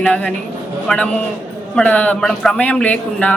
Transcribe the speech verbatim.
కానీ మనము మన మనం ప్రమేయం లేకుండా